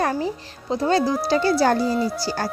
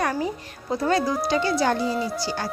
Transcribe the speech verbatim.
আমি প্রথমে দুধটাকে জ্বালিয়ে নিচ্ছি।